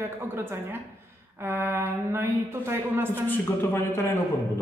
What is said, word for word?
jak ogrodzenie. No i tutaj u nas ten... przygotowanie terenu pod budowę.